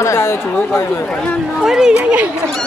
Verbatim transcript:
Chú ơi, quay về. Ôi đi, nhanh nhanh.